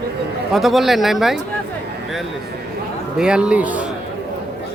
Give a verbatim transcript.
কত বললেন নাইম ভাই? বিয়াল্লিশ।